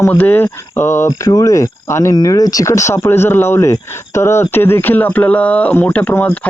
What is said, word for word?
मध्ये पिवळे आणि निळे चिकट सापळे जर लावले तर ते देखील आपल्याला मोठ्या प्रमाणात